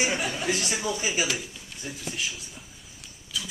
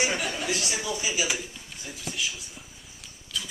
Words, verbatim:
Mais j'essaie de montrer, regardez, vous avez toutes ces choses-là. Tout